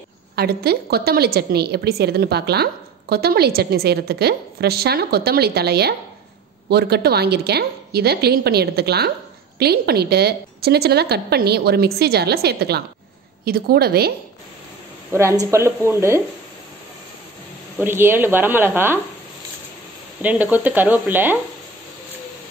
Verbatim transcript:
அடுத்து கொத்தமல்லி சட்னி எப்படி செய்கிறதுன்னு பார்க்கலாம். கொத்தமல்லி சட்னி செய்கிறதுக்கு ஃப்ரெஷ்ஷான கொத்தமல்லி தலையை ஒரு கட்டு வாங்கியிருக்கேன். இதை க்ளீன் பண்ணி எடுத்துக்கலாம். க்ளீன் பண்ணிவிட்டு சின்ன சின்னதாக கட் பண்ணி ஒரு மிக்ஸி ஜாரில் சேர்த்துக்கலாம். இது கூடவே ஒரு அஞ்சு பல்லு பூண்டு, ஒரு ஏழு வரமிளகா, ரெண்டு கொத்து கருவேப்பிலை,